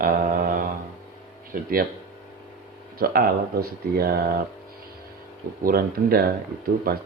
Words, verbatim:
uh, setiap soal atau setiap ukuran benda itu pasti